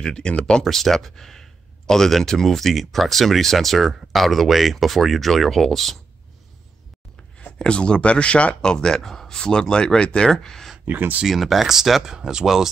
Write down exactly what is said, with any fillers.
in the bumper step, other than to move the proximity sensor out of the way before you drill your holes. Here's a little better shot of that floodlight right there. You can see in the back step, as well as